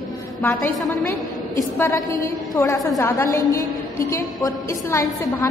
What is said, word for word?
बात आई समझ में? इस पर रखेंगे, थोड़ा सा ज़्यादा लेंगे, ठीक है, और इस लाइन से बाहर